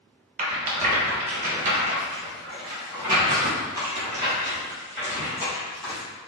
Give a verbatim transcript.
(no speech)